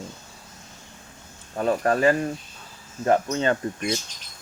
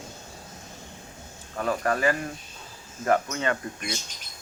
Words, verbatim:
Kalau kalian nggak punya bibit,